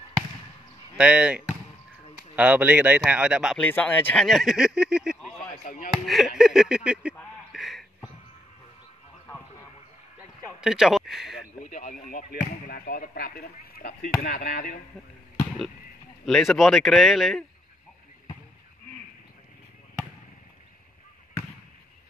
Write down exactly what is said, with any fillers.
Tê ờ beli cái đây thằng ơi ta bạ pli sót này chán nhá. Thế cháu lấy sắt bò để kê lấy